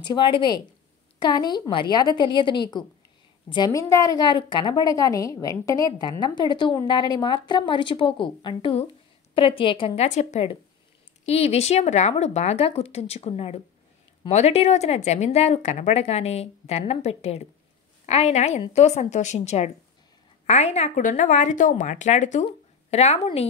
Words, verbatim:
మంచివాడివే, కానీ మర్యాద తెలియదు నీకు. జమీందారు గారు కనబడగానే వెంటనే దన్నం పెడుతూ ఉండాలని మాత్రం మరిచిపోకు అంటూ ప్రత్యేకంగా చెప్పాడు. ఈ విషయం రాముడు బాగా గుర్తుంచుకున్నాడు. మొదటి రోజున జమీందారు కనబడగానే దన్నం పెట్టాడు. ఆయన ఎంతో సంతోషించాడు. ఆయన అక్కడున్న వారితో మాట్లాడుతూ రాముణ్ణి